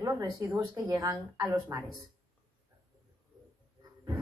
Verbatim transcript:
los residuos que llegan a los mares.